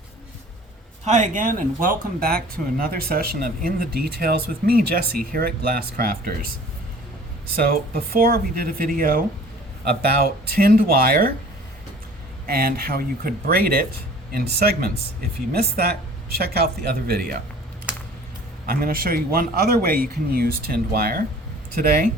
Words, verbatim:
Hi again, and welcome back to another session of In the Details with me, Jesse, here at Glasscrafters. So before we did a video about tinned wire and how you could braid it in segments. If you missed that, check out the other video. I'm going to show you one other way you can use tinned wire today,